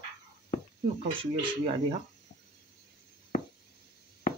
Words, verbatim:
نبقاو شويه وشويه عليها.